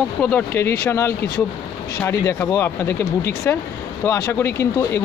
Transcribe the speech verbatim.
চমকপ্রদ ট্রেডিশনাল কিছু শাড়ি দেখাবো আপনাদেরকে বুটিক্সের। তো আশা করি কিন্তু